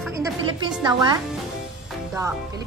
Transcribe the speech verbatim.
In the Philippines naman, the Philippines